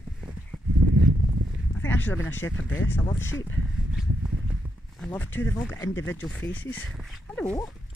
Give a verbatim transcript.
I think I should have been a shepherdess. I love sheep. I love to. They've all got individual faces. Hello.